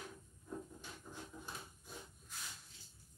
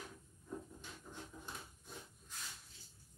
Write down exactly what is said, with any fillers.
(no speech)